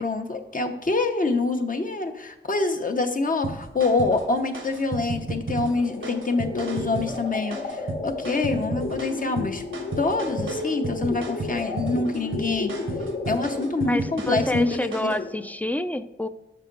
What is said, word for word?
Pronto, falei, quer o quê? Ele não usa o banheiro? Coisas assim, ó, o, o homem tudo é violento, tem que ter homens, tem que ter medo de todos os homens também. Ok, o homem é um potencial, mas todos assim, então você não vai confiar em- nunca em ninguém. É um assunto muito Mas complexo, você muito chegou a difícil. assistir o